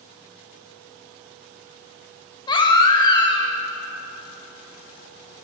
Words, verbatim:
(no speech)